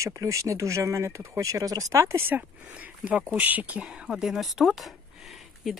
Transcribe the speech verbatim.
що плющ не дуже в мене тут хоче розростатися. Два кущики. Один ось тут і